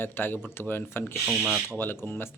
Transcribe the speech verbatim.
একটা আগে পড়তে পারেন ফানকিহু মা তাবা লাকুম